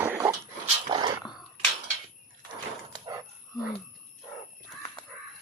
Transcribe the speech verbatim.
Hmm.